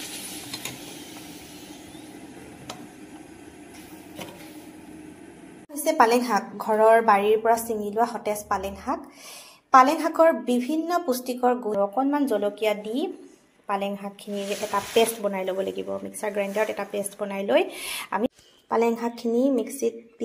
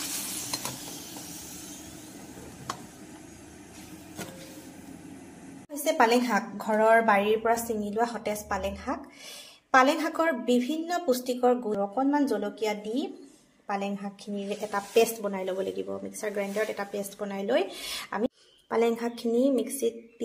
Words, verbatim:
হৈছে পালেং শাক ঘৰৰ বাৰীৰ পৰা ছিঙি লোৱা হতেজ পালেং শাক পালেং শাকৰ বিভিন্ন পুষ্টিকৰ গুণ অকনমান জলকীয়া দি পালেং শাকখিনি এটা পেষ্ট বনাই ল'ব লাগিব মিক্সাৰ গ্ৰাইণ্ডাৰত এটা পেষ্ট বনাই লৈ আমি পালেং শাকখিনি মিক্সিত